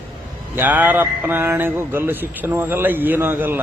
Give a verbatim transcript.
ಯಾರ ಅಪ್ಪನ ಆಣೆಗೂ ಗಲ್ಲು ಶಿಕ್ಷೆನೂ ಆಗಲ್ಲ, ಏನೂ ಆಗಲ್ಲ.